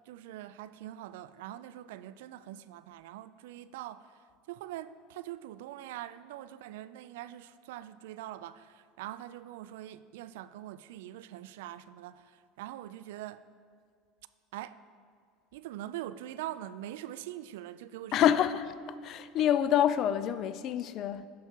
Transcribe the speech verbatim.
就是还挺好的。然后那时候感觉真的很喜欢他，然后追到就后面他就主动了呀，那我就感觉那应该是算是追到了吧。然后他就跟我说要想跟我去一个城市啊什么的，然后我就觉得，哎，你怎么能被我追到呢？没什么兴趣了，就给我这种感觉。猎物到手了就没兴趣了。